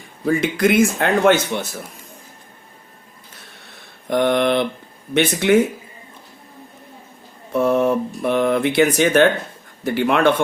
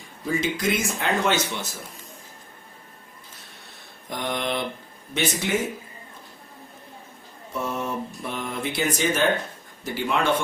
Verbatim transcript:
will decrease and vice versa. Uh, basically, uh, uh, we can say that the demand of a